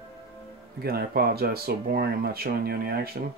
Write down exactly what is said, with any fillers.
Again, I apologize, so boring, I'm not showing you any action.